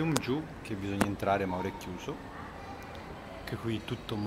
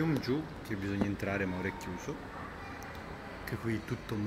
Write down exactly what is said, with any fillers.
Giù che bisogna entrare ma ora è chiuso, che qui tutto